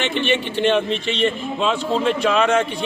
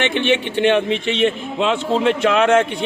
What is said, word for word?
के लिए कितने आदमी चाहिए, वहाँ स्कूल में चार है, किसी